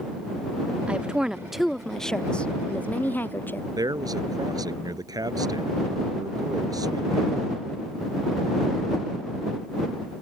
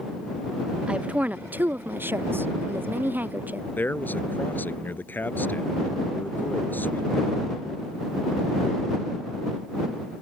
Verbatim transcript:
I have torn up two of my shirts and as many handkerchiefs. There was a crossing near the cab stand where a girl was swimming.